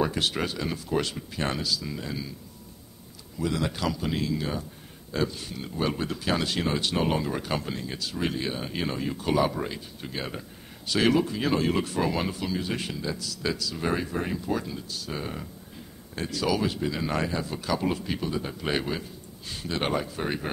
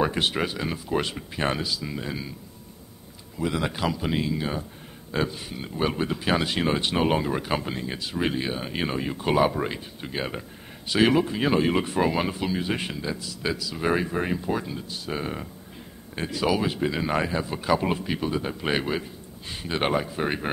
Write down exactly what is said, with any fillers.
orchestras, and of course with pianists, and, and with an accompanying, uh, uh, well, with the pianist, you know, it's no longer accompanying, it's really, uh, you know, you collaborate together. So you look, you know, you look for a wonderful musician. That's that's very, very important. It's uh, it's always been, and I have a couple of people that I play with that I like very, very